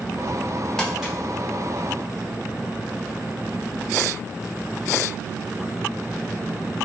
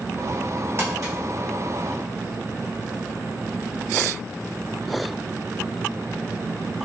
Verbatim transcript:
(no speech)